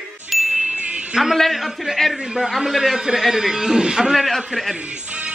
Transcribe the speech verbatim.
I'm gonna let it up to the editing, bro. I'm gonna let it up to the editing. I'm gonna let it up to the editing.